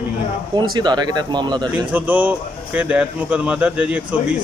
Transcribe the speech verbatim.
कौन सी धारा के तहत मामला दर्ज है? तीन सौ दो के तहत मुकदमा दर्ज है जी। एक सौ बीस